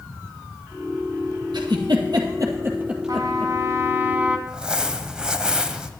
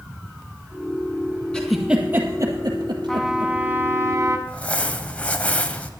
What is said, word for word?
(no speech)